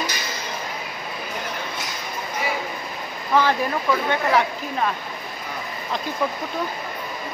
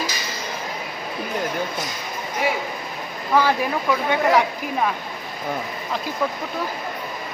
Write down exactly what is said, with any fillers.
ಹಾಂ ಅದೇನೋ ಕೊಡಬೇಕಲ್ಲ ಅಕ್ಕಿನ ಅಕ್ಕಿ ಕೊಟ್ಬಿಟ್ಟು